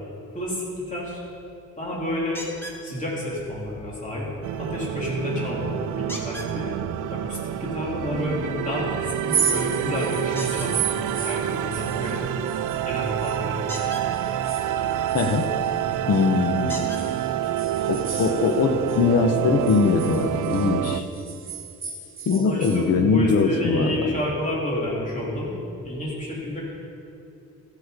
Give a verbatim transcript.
Klasik gitar daha böyle sıcak ses tonlarına sahip, ateş başında çalan bir gitar. Akustik gitar daha böyle daha kısıtlı, böyle güzel bir şey çalsın. Genelde daha böyle. Hmm. O, o, o nüansları bilmiyorum. İyiymiş. İyi bakalım, gönlümce olsun. İyi şarkılar da öğrenmiş oldum. İlginç bir şekilde